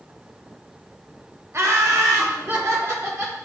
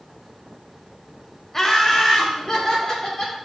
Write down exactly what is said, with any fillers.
(no speech)